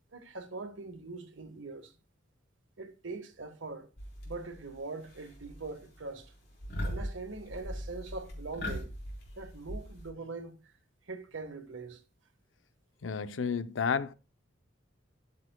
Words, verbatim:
that has not been used in years. It takes effort, but it rewards a deeper trust, understanding, and a sense of belonging that no dopamine hit can replace. Yeah, actually, that